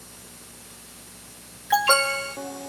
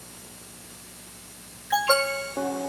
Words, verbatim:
(no speech)